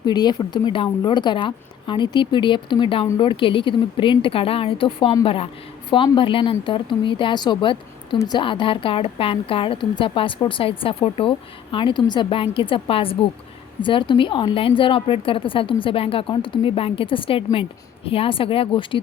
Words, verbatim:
P D F तुम्ही download करा आणि ती पी डी एफ तुम्ही डाउनलोड केली की तुम्ही प्रिंट काढा आणि तो फॉर्म भरा. फॉर्म भरल्यानंतर तुम्ही त्यासोबत तुमचं आधार कार्ड, पॅन कार्ड, तुमचा पासपोर्ट साईजचा फोटो आणि तुमचं बँकेचं पासबुक, जर तुम्ही ऑनलाईन जर ऑपरेट करत असाल तुमचं बँक अकाउंट तर तुम्ही बँकेचं स्टेटमेंट, ह्या सगळ्या गोष्टी